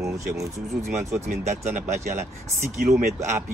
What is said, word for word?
Mon cher, mon sous-diman sorti men date ça n'a pas cher là six kilomètres à pied.